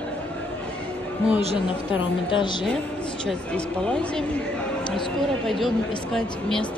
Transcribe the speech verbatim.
Мы уже на втором этаже. Сейчас здесь полазим. И скоро пойдем искать место